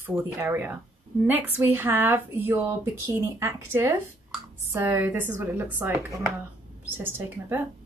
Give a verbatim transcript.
for the area. Next we have your Bikini Active. So this is what it looks like on the test taken a bit.